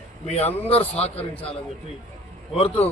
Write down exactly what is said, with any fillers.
మీ అందరూ సహకరించాలని చెప్పి కోరుతూ